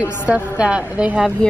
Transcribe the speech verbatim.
stuff that they have here